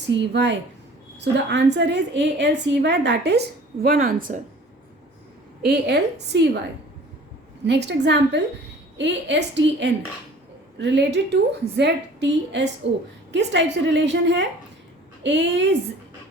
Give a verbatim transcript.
C Y. So the answer is A L C Y. That is one answer. A L C Y. Next example, A S T N related to Z T S O. किस type से relation है? A